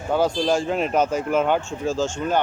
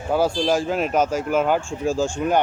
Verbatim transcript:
তারা চলে আসবেন। এটা আতাইকুলার হাট, সুপ্রিয় দর্শক।